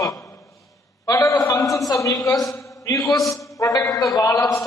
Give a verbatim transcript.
What are the functions of mucus? Mucus protect the wall of